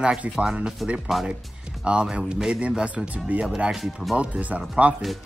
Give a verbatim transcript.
actually find an affiliate product, um, and we made the investment to be able to actually promote this at a profit.